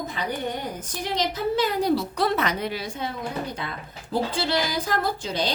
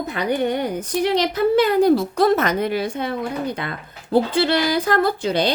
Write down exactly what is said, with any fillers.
바늘은 시중에 판매하는 묶음 바늘을 사용을 합니다. 목줄은 삼 호줄에